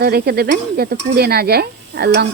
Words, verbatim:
রেখে দেবেন যাতে পুড়ে না যায়। আর লঙ্কা